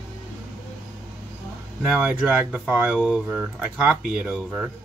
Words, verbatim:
Now I drag the file over, I copy it over.